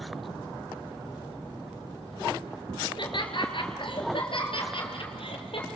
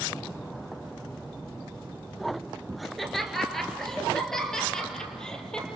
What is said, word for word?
(no speech)